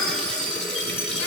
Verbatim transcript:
(no speech)